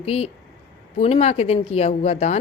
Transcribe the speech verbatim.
कि पूर्णिमा के दिन किया हुआ दान